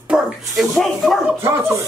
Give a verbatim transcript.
It won't work. Talk to it.